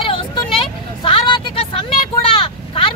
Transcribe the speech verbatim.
వస్తున్నాయి. సార్వత్రిక సమ్మె కూడా